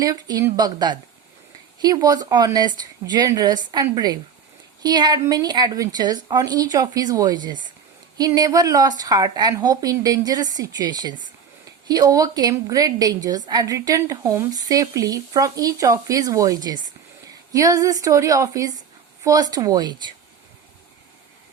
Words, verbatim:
lived in Baghdad. He was honest, generous, and brave. He had many adventures on each of his voyages. He never lost heart and hope in dangerous situations. He overcame great dangers and returned home safely from each of his voyages. Here's the story of his first voyage.